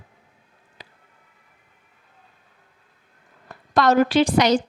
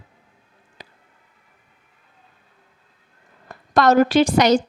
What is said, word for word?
পাউরুটির সাইজ